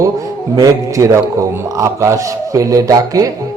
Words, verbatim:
মেঘ যেরকম আকাশ পেলে ডাকে